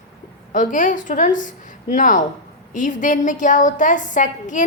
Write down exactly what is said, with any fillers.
okay students, now if then में क्या होता है, सेकेंड